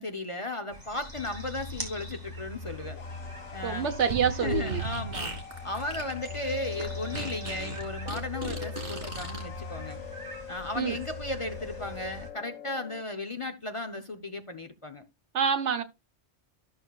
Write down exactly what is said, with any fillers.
தெரியல. அத பார்த்து நம்ம தான் சீ குலைச்சிட்டு இருக்கிறோம்னு சொல்லுவேன். ரொம்ப சரியா சொன்னீங்க. ஆமா. அவங்க வந்துட்டு ஒண்ணும் இல்லைங்க. இப்போ ஒரு மாடர்னா ஒரு ட்ரெஸ் போட்டுருக்காங்கன்னு வச்சுக்கோங்க. அ அவங்க ம். எங்க போய் அத எடுத்திருப்பாங்க? கரெக்ட்டா அந்த வெளிநாட்ல தான் அந்த ஷூட்டிங்கே பண்ணியிருப்பாங்க. ஆமாங்க.